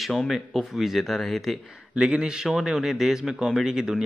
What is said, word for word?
show में उप विजेता रहे थे, लेकिन इस शो ने उन्हें देश में कॉमेडी की दुनिया